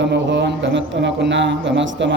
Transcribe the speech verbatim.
መሆን በመጠመቁና በማስተማር